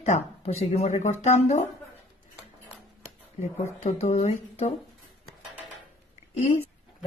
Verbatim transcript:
Pues seguimos recortando, le corto todo esto y